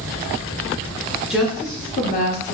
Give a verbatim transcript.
Justice is the master